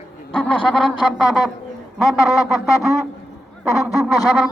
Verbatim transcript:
যুগ্ম সাধারণ সম্পাদক মেম্বার এলাকার দাবি এবং যুগ্ম সাধারণ